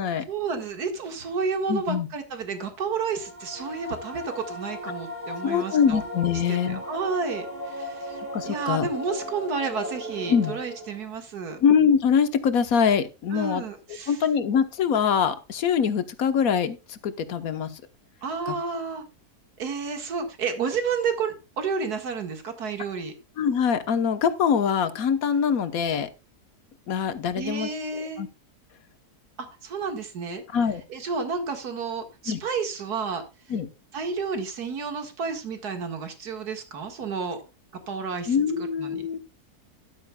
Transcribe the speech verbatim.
はい。そうなんです。いつもそういうものばっうんうん。かり食べて、ガパオライスってそういえば食べたことないかもって思いそうました。なんですしてて。ね。はい。そっかいや、でそっか。も、もし今度あればぜひトうん。ライしてみます。うん、トライしてください。もう、うん。私ほんとに夏は週にふつかぐらい作って食べます。がああ。ええ、そう、え、ご自分でこれお料理なさるんですか？タイ料理。あ、はいはい。あの、ガパオは簡単なので、だ誰でも作れまええ。あ、そうなんですね。はい。え、じゃあ、なんかその、スはい。パイスは、はい。タイ料理専用のスパイスみたいなのが必要ですか？その、ガパオライうース作るのに。ん。